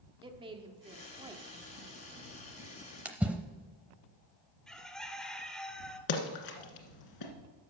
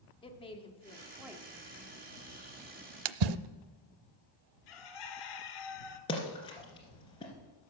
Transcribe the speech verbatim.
It made him feel quite